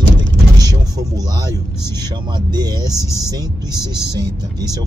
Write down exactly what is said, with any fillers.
Tem que preencher um formulário que se chama D S cento e sessenta. Esse é o